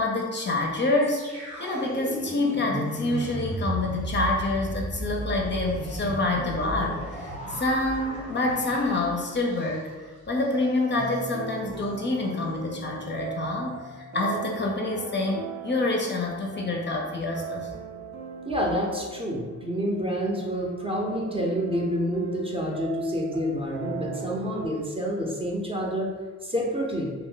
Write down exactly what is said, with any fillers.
Or the chargers, you know, because cheap gadgets usually come with the chargers that look like they've survived the war. Some, but somehow still work. While the premium gadgets sometimes don't even come with a charger at all, as if the company is saying you're rich enough to figure it out for yourself. Yeah, that's true. Premium brands will proudly tell you they've removed the charger to save the environment, but somehow they'll sell the same charger separately